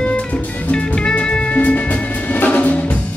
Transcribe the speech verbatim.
(no speech)